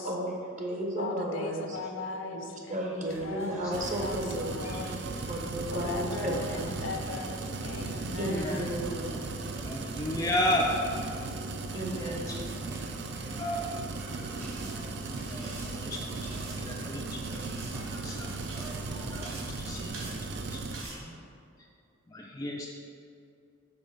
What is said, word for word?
all the days of all the our days of lives. our We lives, shall and we dwell in the shall house of the dwell in the Lord Lord forever and forever ever. and ever. Amen. Amen. Hallelujah. Amen. Yes.